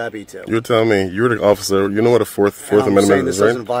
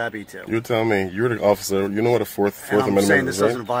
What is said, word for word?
Happy to. You tell me. You're the officer. You know what a Fourth Fourth Amendment is, right?